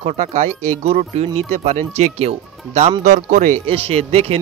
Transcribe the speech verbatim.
টাকায় এই গরুটি নিতে পারেন যে কেউ। দাম দর করে এসে দেখে